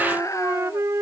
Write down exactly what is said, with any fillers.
(no speech)